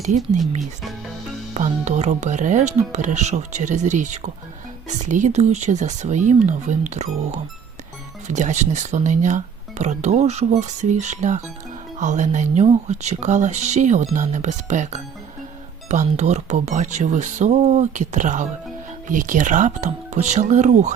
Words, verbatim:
рідний міст. Пандор обережно перейшов через річку, слідуючи за своїм новим другом. Вдячний слоненя продовжував свій шлях, але на нього чекала ще одна небезпека. Пандор побачив високі трави, які раптом почали рухатися.